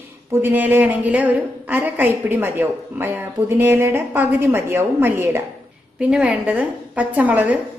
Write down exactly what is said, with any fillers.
പുതിനയിലയാണെങ്കിൽ ഒരു അര കൈപ്പിടി മതിയാവും. പുതിനയിലയുടെ പകുതി മതിയാവും മല്ലിയില. പിന്നെ വേണ്ടത് പച്ചമുളക്